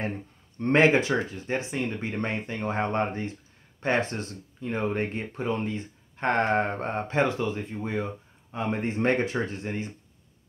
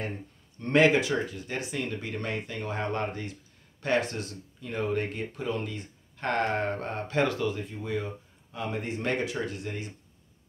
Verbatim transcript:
and mega churches. That seems to be the main thing on how a lot of these pastors, you know, they get put on these high uh, pedestals, if you will, um, at these mega churches, and these